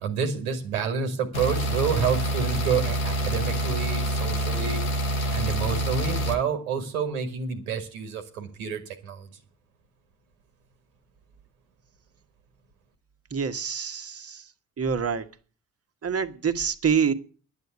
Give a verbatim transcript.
Uh, this this balanced approach will help students grow academically, socially, and emotionally, while also making the best use of computer technology. Yes, you're right. And at this stage,